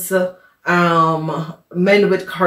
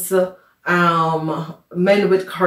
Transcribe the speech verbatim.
um, Men with Courage